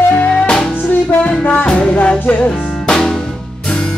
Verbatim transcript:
Sleep at night, I just